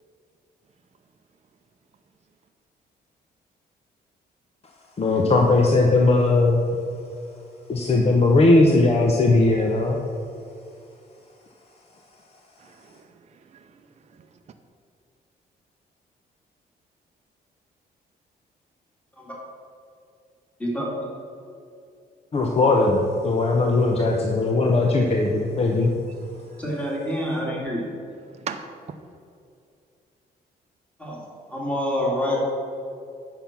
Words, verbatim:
No, Trump sent them uh sent them Marines to y'all city yet, huh? You were Florida, so I know you in Jacksonville. What about you, K D? Say that again. I didn't hear you. Oh, I'm uh right